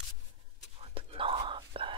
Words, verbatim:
Вот. Но э,